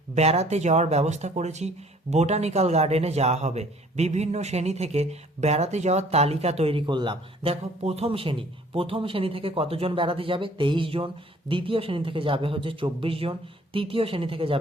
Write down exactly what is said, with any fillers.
বেড়াতে যাওয়ার ব্যবস্থা করেছি। বোটানিক্যাল গার্ডেনে যাওয়া হবে। বিভিন্ন শ্রেণী থেকে বেড়াতে যাওয়ার তালিকা তৈরি করলাম। দেখো, প্রথম শ্রেণী প্রথম শ্রেণী থেকে কতজন বেড়াতে যাবে? তেইশ জন। দ্বিতীয় শ্রেণী থেকে যাবে হচ্ছে চব্বিশ জন। তৃতীয় শ্রেণী থেকে যাবে